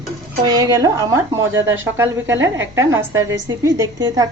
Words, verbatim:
হয়ে গেল আমার মজাদার সকাল বিকালের একটা নাস্তার রেসিপি। দেখতে থাকুন।